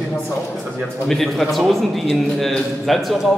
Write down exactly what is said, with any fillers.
Mit den Franzosen, die in äh, Salzburg